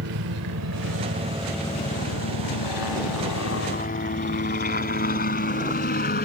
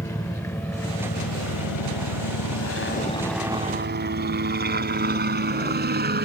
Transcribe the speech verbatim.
(no speech)